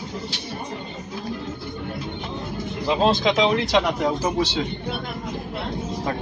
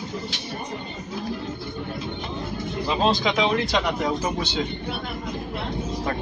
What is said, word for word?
Za wąska ta ulica na te autobusy. Tak.